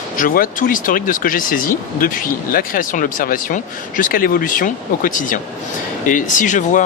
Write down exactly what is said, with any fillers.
Je vois tout l'historique de ce que j'ai saisi, depuis la création de l'observation jusqu'à l'évolution au quotidien. Et si je vois